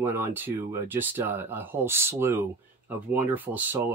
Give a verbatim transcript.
went on to uh, just uh, a whole slew of wonderful solo